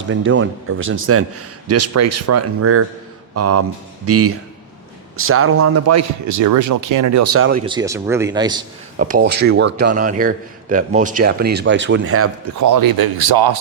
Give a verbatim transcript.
been doing ever since then. Disc brakes front and rear. Um, the saddle on the bike is the original Cannondale saddle. You can see it has some really nice upholstery work done on here that most Japanese bikes wouldn't have. The quality of the exhaust